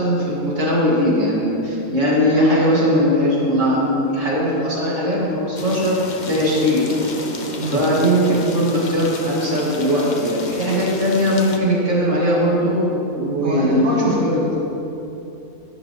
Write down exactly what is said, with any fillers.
في متناول الإيد يعني يعني حاجة مثلًا ما نعملهاش حاجات بتبقى صحيح حاجات من خمستاشر لعشرين فدي ممكن تكون الاختيار الأنسب دلوقتي يعني في حاجات تانية ممكن نتكلم عليها برضه ونشوف